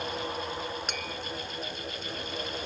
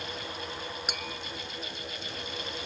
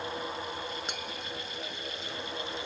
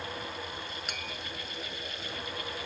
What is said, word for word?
(no speech)